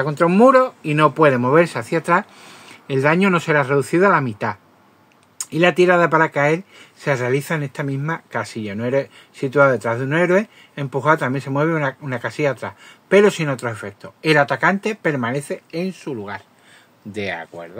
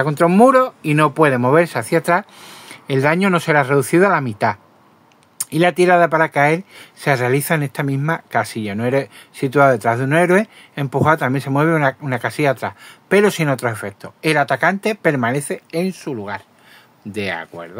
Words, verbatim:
contra un muro y no puede moverse hacia atrás, el daño no será reducido a la mitad. Y la tirada para caer se realiza en esta misma casilla. Un héroe situado detrás de un héroe empujado también se mueve una, una casilla atrás, pero sin otro efecto. El atacante permanece en su lugar. De acuerdo.